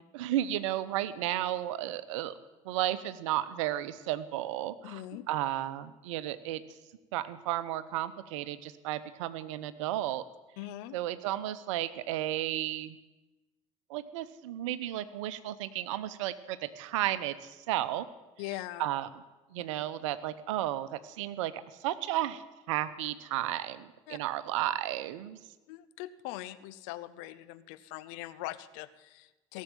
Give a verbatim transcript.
you know, right now, uh, uh, life is not very simple. Mhm. Uh, you know, it's gotten far more complicated just by becoming an adult. Mhm. So it's almost like a like this maybe like wishful thinking almost for like for the time itself. Yeah. Um, you know, that like, oh, that seemed like such a happy time Yeah. in our lives. Mm, good point. We celebrated them different. We didn't rush to take